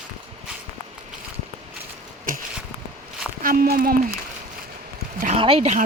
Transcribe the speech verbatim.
అమ్మమ్మమ్మ ढाड़ा ही ढाड़ा